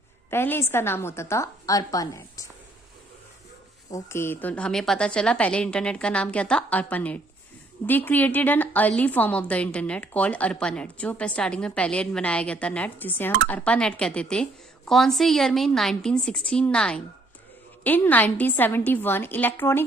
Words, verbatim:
पहले इसका नाम होता था अर्पानेट। ओके, तो हमें पता चला पहले इंटरनेट का नाम क्या था, ARPANET. They created an early form of the internet called ARPANET, जो स्टार्टिंग में पहले बनाया गया था नेट, जिसे हम अर्पानेट कहते थे। कौन से ईयर में, nineteen sixty nine. In nineteen seventy one electronic